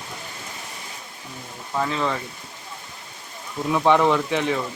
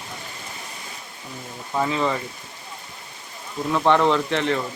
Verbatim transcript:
पाणी बघा पूर्ण पार वरती आले हो.